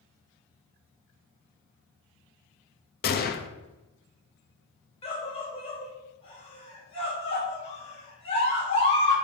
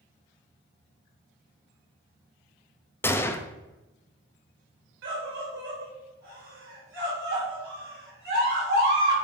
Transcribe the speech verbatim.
(no speech)